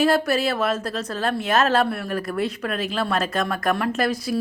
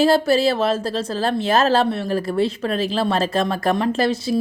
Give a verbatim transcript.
மிகப்பெரிய வாழ்த்துக்கள் சொல்லலாம். யாரெல்லாம் இவங்களுக்கு விஷ் பண்ணுறீங்களோ மறக்காமல் கமெண்ட்டில் விஷ்